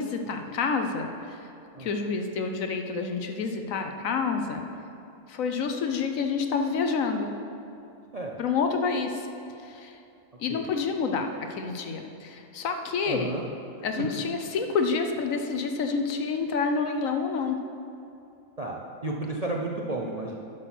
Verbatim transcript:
visitar a casa, que o juiz deu o direito da gente visitar a casa, foi justo o dia que a gente estava viajando é. para um outro país. Okay. E não podia mudar aquele dia. Só que uhum. a gente tinha cinco dias para decidir se a gente ia entrar no leilão ou não. Tá. E o preço era muito bom, imagina.